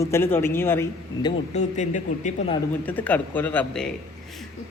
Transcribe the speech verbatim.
കുത്തല് തുടങ്ങി പറയും. എൻ്റെ മുട്ട് കുത്തി എൻ്റെ കുട്ടി ഇപ്പൊ നടുമുറ്റത്ത് കടക്കോല റബ്ബേ.